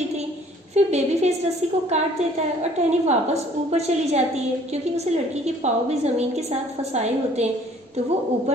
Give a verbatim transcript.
थी। फिर baby face रस्सी को काट देता है और टहनी वापस ऊपर चली जाती है, क्योंकि उसे लड़की के पाँव भी जमीन के साथ फंसाए होते हैं तो वो ऊपर